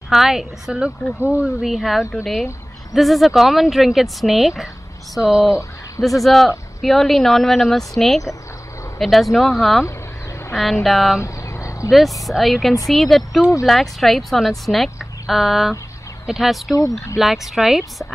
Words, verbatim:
Hi, so look who we have today. This is a common trinket snake. So this is a purely non-venomous snake. It does no harm, and um, this uh, you can see the two black stripes on its neck. Uh, it has two black stripes.